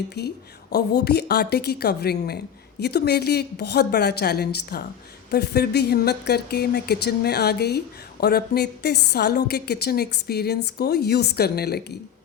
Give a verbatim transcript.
थी और वो भी आटे की कवरिंग में। ये तो मेरे लिए एक बहुत बड़ा चैलेंज था, पर फिर भी हिम्मत करके मैं किचन में आ गई और अपने इतने सालों के किचन एक्सपीरियंस को यूज़ करने लगी।